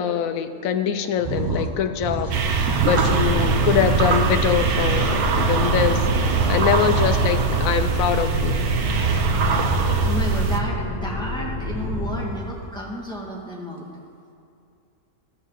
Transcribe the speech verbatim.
uh, like conditional them like good job, but you could have done better for than this, and never just like I'm proud of you. Oh my god, that that you know word never comes out of their mouth.